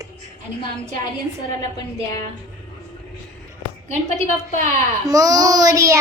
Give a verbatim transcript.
आणि मग आमच्या आर्यन स्वराला पण द्या. गणपती बाप्पा मोरया.